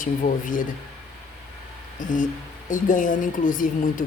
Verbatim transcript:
envolvida e, e ganhando inclusive muito